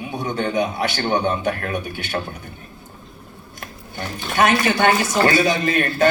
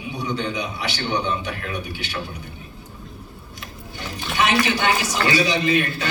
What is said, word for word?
ತುಂಬ ಹೃದಯದ ಆಶೀರ್ವಾದ ಅಂತ ಹೇಳೋದಕ್ಕೆ ಇಷ್ಟಪಡ್ತೀನಿ. Thank you thank you so much. ಒಳ್ಳೆದಾಗ್ಲಿ.